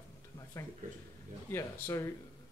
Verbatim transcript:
And I think, yeah, so